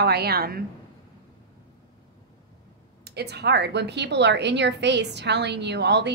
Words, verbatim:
how I am. It's hard when people are in your face telling you all these